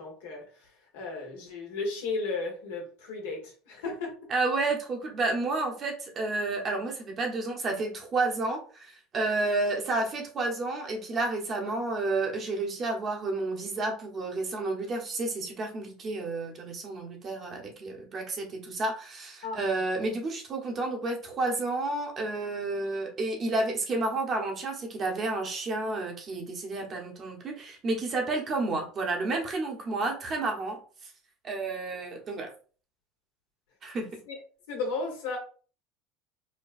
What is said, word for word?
Donc, euh, euh, j'ai le chien le, le predate. Ah ouais, trop cool. Bah moi, en fait, euh, alors moi, ça fait pas deux ans, ça fait trois ans. Euh, ça a fait trois ans et puis là récemment euh, j'ai réussi à avoir euh, mon visa pour euh, rester en Angleterre. Tu sais, c'est super compliqué euh, de rester en Angleterre avec le Brexit et tout ça. Ah. Euh, mais du coup je suis trop contente. Donc ouais, trois ans euh, et il avait, ce qui est marrant par mon chien, c'est qu'il avait un chien euh, qui est décédé il y a pas longtemps non plus, mais qui s'appelle comme moi. Voilà, le même prénom que moi, très marrant. Euh, donc voilà. C'est drôle ça.